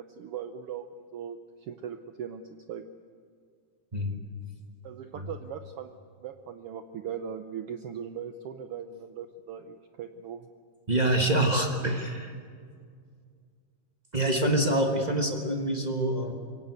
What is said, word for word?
überall rumlaufen und so, dich hin teleportieren und so Zeug. Mhm. Also ich fand da die Maps, fand, Map fand ich einfach viel geiler. Du gehst in so eine neue Zone rein und dann läufst du da Ewigkeiten rum. Ja, ich auch. Ja, ich fand es auch, ich fand es auch irgendwie so.